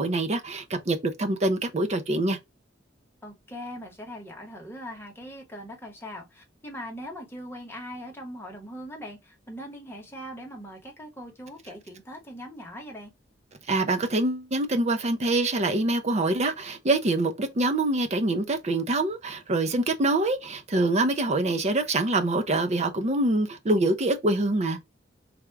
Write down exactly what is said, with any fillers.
hội này đó, cập nhật được thông tin các buổi trò chuyện nha. OK, mình sẽ theo dõi thử, ơ, hai cái kênh đó coi sao. Nhưng mà nếu mà chưa quen ai ở trong hội đồng hương á bạn, mình nên liên hệ sao để mà mời các cái cô chú kể chuyện Tết cho nhóm nhỏ vậy bạn? À, bạn có thể nhắn tin qua fanpage hay là email của hội đó, giới thiệu mục đích nhóm muốn nghe trải nghiệm Tết truyền thống, rồi xin kết nối. Thường á, mấy cái hội này sẽ rất sẵn lòng hỗ trợ vì họ cũng muốn lưu giữ ký ức quê hương mà.